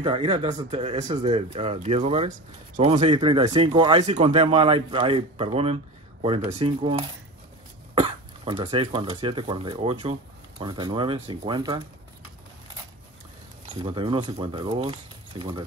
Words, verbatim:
Mira, ese es de uh, diez dólares. So, vamos a ir treinta y cinco. Ahí sí conté mal, ahí, ahí perdonen. cuarenta y cinco, cuarenta y seis, cuarenta y siete, cuarenta y ocho, cuarenta y nueve, cincuenta, cincuenta y uno, cincuenta y dos, cincuenta y tres.